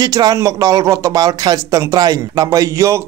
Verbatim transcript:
Chran Mokdal Rotabal Kite Tang Train, number York